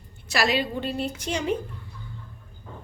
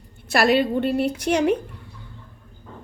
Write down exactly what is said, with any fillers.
চালের গুঁড়ি নিচ্ছি আমি।